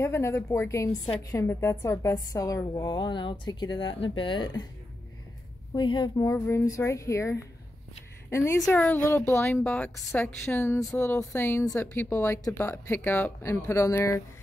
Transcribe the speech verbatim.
We have another board game section, but that's our bestseller wall, and I'll take you to that in a bit. We have more rooms right here. And these are our little blind box sections, little things that people like to buy, pick up and put on their